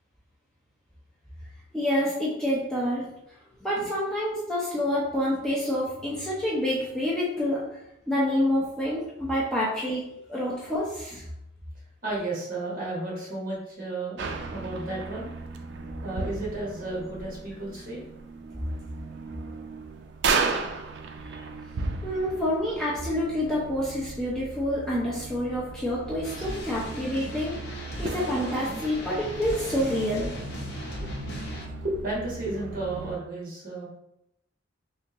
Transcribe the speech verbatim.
Yes, I get that. But sometimes the slower burn pays off in such a big way with the the Name of Wind by Patrick Rothfuss. Ah, yes, uh, I have heard so much uh, about that one. Uh, is it as uh, good as people say? Mm, for me, absolutely, the pose is beautiful and the story of Kyoto is so captivating. It's a fantasy, but it feels so real. Fantasy isn't uh, always uh,